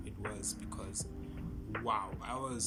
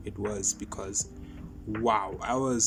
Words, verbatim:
it was, because wow, I was